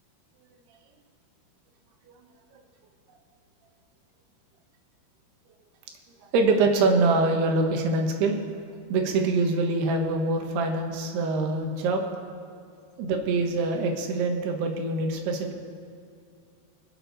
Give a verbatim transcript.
It depends on uh, your location and skill. Big city usually have a more finance uh, job. The pay is uh, excellent, but you need specific